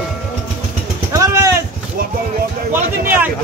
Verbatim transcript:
Polythene নিয়ে আয়।